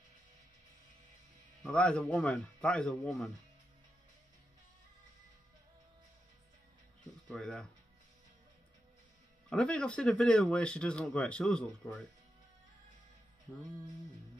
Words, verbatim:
Now that is a woman. That is a woman. She looks great there. I don't think I've seen a video where she doesn't look great. She always looks great. Mm.